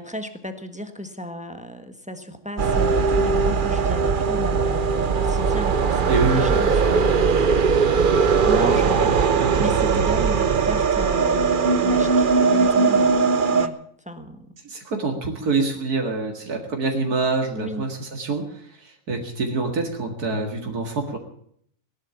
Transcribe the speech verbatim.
Après, je peux pas te dire que ça ça surpasse, heu, tous les moments que je vis avec lui dans mon quotidien, Et oui, oui, forcément, j'imagine. Non, je comprends Mais c'est parfaitement. déjà une découverte, heu, magique, honnêtement, heu, ouais, enfin C'est c'est quoi ton tout premier souvenir, heu, c'est la première image ou la oui. première sensation, heu, qui t'est venue en tête quand tu as vu ton enfant pour